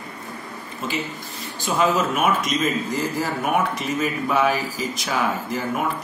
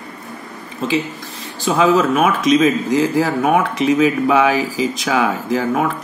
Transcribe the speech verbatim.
Okay. So however, not cleaved, they, they are not cleaved by H I, they are not